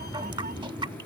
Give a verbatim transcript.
(no speech)